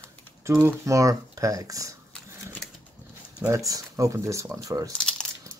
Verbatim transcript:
Two more packs. Let's open this one first.